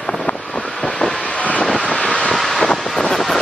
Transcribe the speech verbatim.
(no speech)